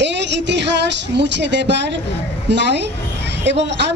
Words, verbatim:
এই ইতিহাস মুছে দেবার নয় এবং